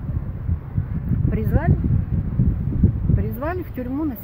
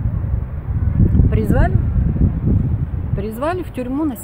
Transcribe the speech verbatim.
Призвали? Призвали в тюрьму на